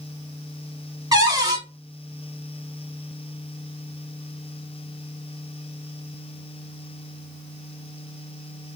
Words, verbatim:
(no speech)